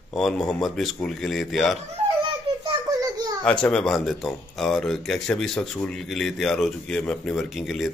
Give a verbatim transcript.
और मोहम्मद भी स्कूल के लिए तैयार। अच्छा मैं बांध देता हूँ। और कैक्शा भी इस वक्त स्कूल के लिए तैयार हो चुकी है, मैं अपनी वर्किंग के लिए